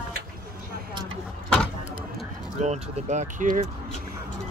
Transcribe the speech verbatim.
Going to the back here.